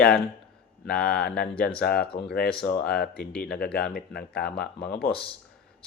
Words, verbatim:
yan na nandyan sa Kongreso at hindi nagagamit ng tama, mga boss.